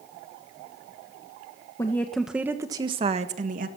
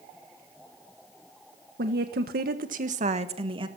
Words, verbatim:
When he had completed the two sides and the